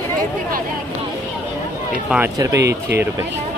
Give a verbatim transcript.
पाँच रुपये छः रुपये